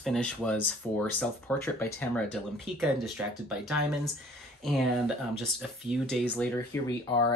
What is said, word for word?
finish was for Self-Portrait by Tamara de Lempicka and Distracted by Diamonds. And um, just a few days later, here we are